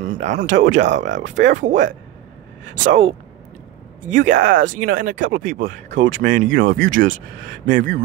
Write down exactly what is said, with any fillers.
I done told y'all, fair for what? So, you guys, you know, and a couple of people, Coach, man, you know, if you just, man, if you